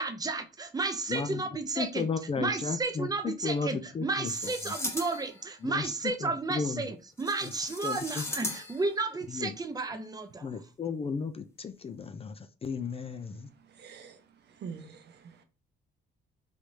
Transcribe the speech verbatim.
hijacked. My seat will not be taken. My seat will not be taken. My seat of glory, my seat of mercy, my throne will not be taken by another. My throne will not be taken by another. Amen.